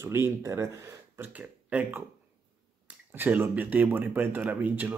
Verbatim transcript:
sull'Inter, perché ecco, se l'obiettivo, ripeto, era vincere